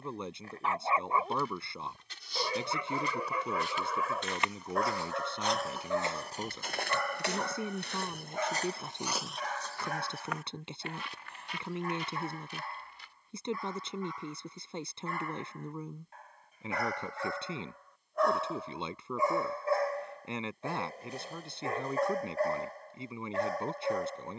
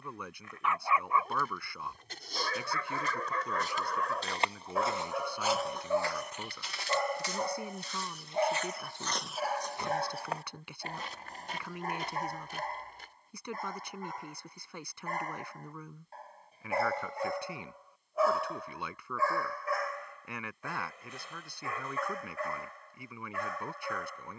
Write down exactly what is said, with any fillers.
of a legend that once spelled barber shop, executed with the flourishes that prevailed in the golden age of sign painting in Mariposa. I do not see any harm in what she did that evening, said Mister Thornton, getting up and coming near to his mother. He stood by the chimney-piece with his face turned away from the room. And a haircut fifteen. Or the two if you liked, for a quarter. And at that, it is hard to see how he could make money, even when he had both chairs going